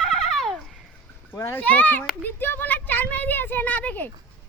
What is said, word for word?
দ্বিতীয় বলে চার মেরে দিয়েছে না দেখে।